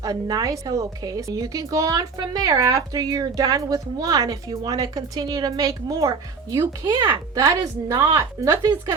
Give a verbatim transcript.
a nice pillowcase. You can go on from there after you're done with one. If you want to continue to make more, you can. That is not, nothing's gonna